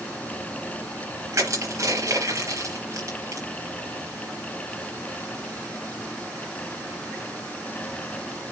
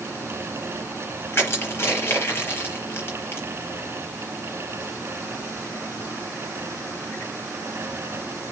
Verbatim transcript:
(no speech)